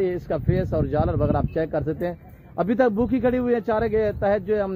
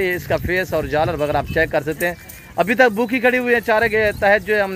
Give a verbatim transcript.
इसका फेस और जालर वगैरह आप चेक कर सकते हैं। अभी तक भूखी खड़ी हुई है, चारे के तहत जो है हम